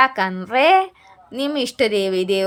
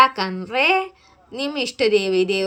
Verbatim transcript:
ಯಾಕಂದರೆ ನಿಮ್ಮ ಇಷ್ಟ ದೇವಿ ದೇವ್